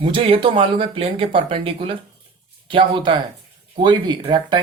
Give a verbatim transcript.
मुझे ये तो मालूम है प्लेन के परपेंडिकुलर क्या होता है, कोई भी रेक्टेंगल